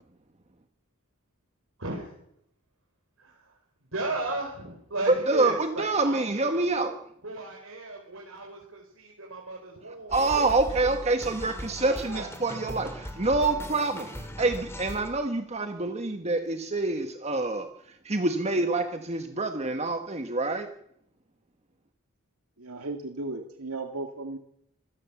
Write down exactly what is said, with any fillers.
Duh. Like, what duh? What duh mean? Help me out. Who I am when I was conceived in my mother's womb. Oh, okay, okay. So your conception is part of your life. No problem. Hey, and I know you probably believe that it says uh he was made like unto his brethren in all things, right? Yeah, I hate to do it. Can y'all vote for me?